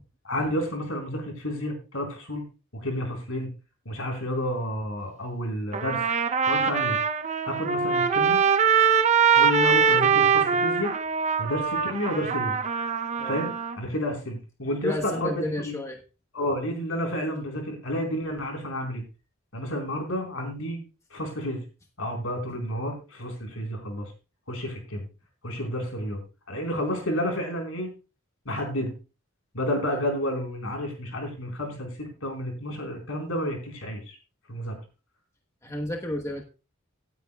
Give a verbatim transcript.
عندي اصلا مثلا مذاكره فيزياء ثلاث فصول وكيمياء فصلين ومش عارف رياضه اول درس. فقلت اعمل ايه؟ هاخد مثلا الكيمياء، اقول ان انا بكره هذاكر فصل فيزياء ودرس الكيمياء ودرس الرياضه، فاهم؟ انا كده قسمت. وكنت يا اسطى مقسم الحوار الدنيا ده شويه. اه لقيت ان انا فعلا بذاكر، الاقي الدنيا انا عارف انا هعمل ايه. انا مثلا النهارده عندي فصل فيزياء، اقعد بقى طول النهار في فصل الفيزياء اخلصه، اخش في الكيمياء، اخش في درس الرياضه، الاقي اني خلصت اللي انا فعلا ايه محدده. بدل بقى جدول ومن عارف مش عارف من خمسة لستة ومن اتناشر، الكلام ده ما بياكلش عيش في المذاكره. احنا نذاكر وزي ما